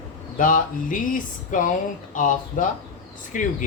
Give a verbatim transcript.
the least count of the screw gauge.